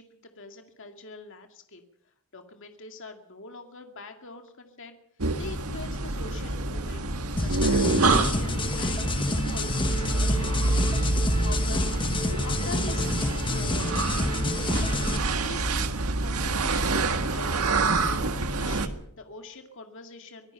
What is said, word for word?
the present cultural landscape. Documentaries are no longer background content, they influence the social movement, the ocean conversation